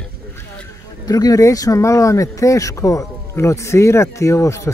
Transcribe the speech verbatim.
Drugim riječima, malo vam je teško locirati ovo što